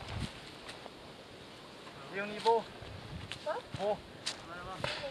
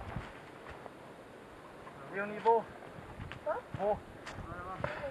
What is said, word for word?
Riêng đi vô. Vô.